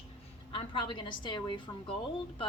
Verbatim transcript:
I'm probably going to stay away from gold, but